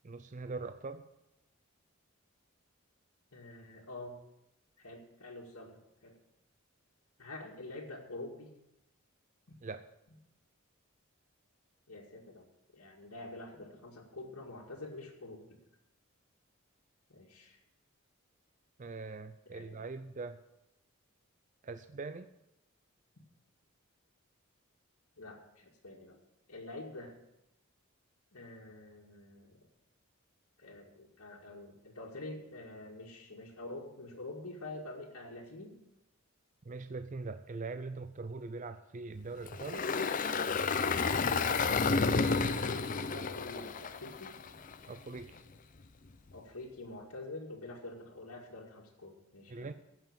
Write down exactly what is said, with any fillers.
النص نهائي دوري الأبطال. اه آه، حلو حلو السؤال، حلو. هل اللعيب ده اوروبي؟ لا. يا ساتر يا رب. يعني لاعب بيلعب في الدوري الخمسه الكبرى، معتزل، مش اوروبي. ماشي. آه آه، اللعيب ده أسباني. لا مش اسباني، لا. اللعيب ده آه آه آه آه، انت قلت لي آه مش مش أوروبي، مش اوروبي، فيبقى مي- آه لاتيني. مش لاتين، لا. اللعيب اللي أنت مختاره لي بيلعب في الدوري الإيطالي. افريقي. أفريقي. افريقي معتزل وبيلعب في دوري ولعب في دوري الخمسه الكبرى، ماشي حلو. ليه؟